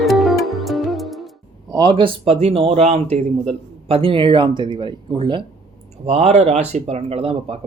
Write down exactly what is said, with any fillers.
August பதினோராம் தேதி முதல் பதினேழாம் தேதி வரை உள்ள வார ராசி பலன்களை தான் இப்போ பார்க்க